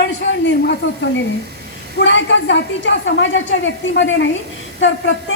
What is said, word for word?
निर्माण होत चाललेले पुन्हा एका जातीच्या समाजाच्या व्यक्तीमध्ये नाही तर प्रत्येक